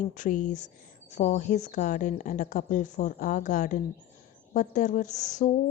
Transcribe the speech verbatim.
trees for his garden and a couple for our garden, but there were so